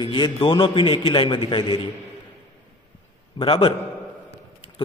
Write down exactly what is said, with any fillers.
ये दोनों पिन एक ही लाइन में दिखाई दे रही है, बराबर।